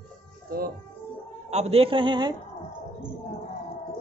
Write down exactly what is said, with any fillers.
तो आप देख रहे हैं